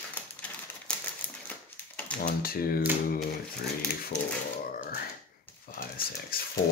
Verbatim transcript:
One, two, three, four, five, six, four.